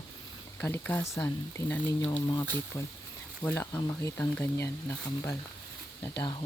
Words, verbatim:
kalikasan. Tingnan ninyo mga people, wala kang makitang ganyan na kambal na dahon.